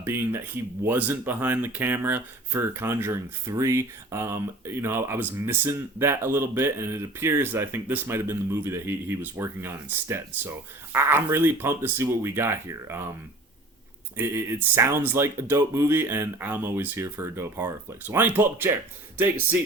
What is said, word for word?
being that he wasn't behind the camera for Conjuring three. Um, you know, I was missing that a little bit, and it appears that I think this might have been the movie that he, he was working on instead. So I'm really pumped to see what we got here. Um, it, it sounds like a dope movie, and I'm always here for a dope horror flick. So why don't you pull up a chair, take a seat,